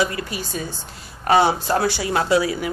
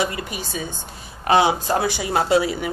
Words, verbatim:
love you to pieces. Um, so I'm going to show you my belly and then